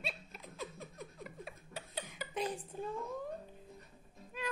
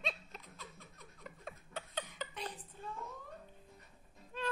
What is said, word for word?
Prestalo.